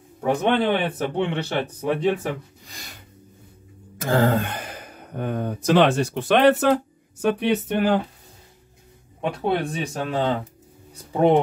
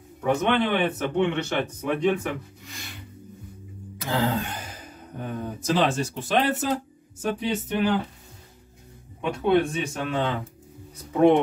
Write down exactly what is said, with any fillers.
прозванивается, будем решать с владельцем. Цена здесь кусается, соответственно. Подходит здесь она с про